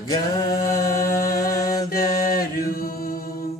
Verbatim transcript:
Gatheru